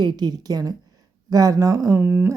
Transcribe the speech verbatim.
കയറ്റിയിരിക്കുകയാണ്. കാരണം